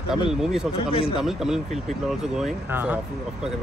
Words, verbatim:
Tamil movies also coming in Tamil. Tamil people are also going. Uh-huh. So of, of course.